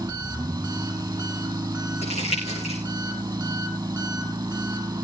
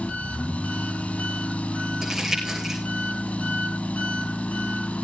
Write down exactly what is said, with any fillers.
(no speech)